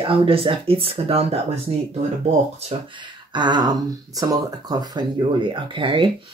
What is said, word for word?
ouders heeft iets gedaan dat was niet door de bocht. So, um, sommige kort van jullie, oké? Okay?